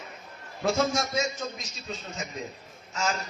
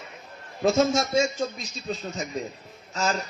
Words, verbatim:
প্রথম ধাপে চব্বিশটি প্রশ্ন থাকবে আর